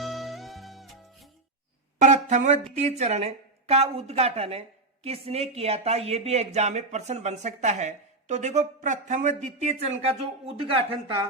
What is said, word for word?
प्रथम व द्वितीय चरण का उद्घाटन किसने किया था, ये भी एग्जाम में प्रश्न बन सकता है। तो देखो प्रथम व द्वितीय चरण का जो उद्घाटन था